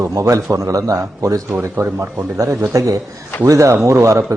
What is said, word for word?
Mobile ಫೋನ್ಗಳನ್ನು ಪೊಲೀಸರು recovery ಮಾಡಿಕೊಂಡಿದ್ದಾರೆ. ಜೊತೆಗೆ ಉಳಿದ ಮೂರು ಆರೋಪಿ